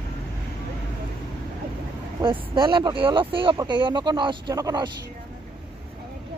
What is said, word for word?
Pues denle porque yo lo sigo, porque yo no conozco, yo no conozco.